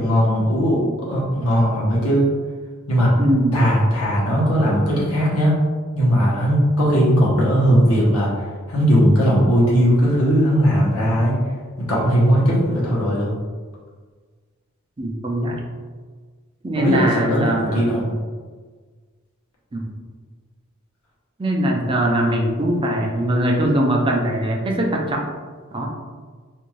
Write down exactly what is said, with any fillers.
ngon ú, ơ, ngon lắm đó chứ. Nhưng mà Ừm. thà thà nó có làm một cái chất khác nhá, nhưng mà hắn có khi còn đỡ hơn việc là hắn dùng cái lò vôi thiêu các thứ hắn làm ra ấy, cộng thêm hóa chất nữa thôi rồi luôn. Ừ, công nhận. Không Nên biết là sản là xuất giờ còn gì nữa không? ừ, nên là giờ là mình cũng phải người, người tiêu dùng mà cần phải hết sức thận trọng đó.